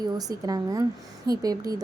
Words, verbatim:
யோசிக்கிறாங்க. இப்போ எப்படி இது